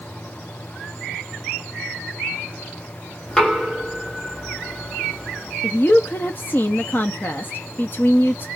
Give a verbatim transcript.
If you could have seen the contrast between you two,